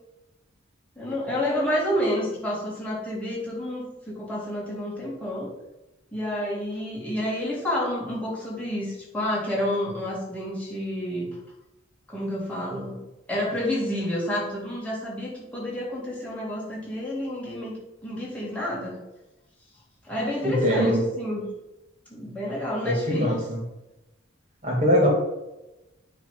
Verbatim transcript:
Eu, não, eu lembro mais ou menos que passou assim na T V e todo mundo ficou passando na T V um tempão. E aí, e aí ele fala um, um pouco sobre isso, tipo, ah, que era um, um acidente, como que eu falo? Era previsível, sabe? Todo mundo já sabia que poderia acontecer um negócio daquele e ninguém, meio que- ninguém fez nada. Aí é bem interessante, Entendo. assim, bem legal, no Acho que Netflix. massa. Ah, que legal.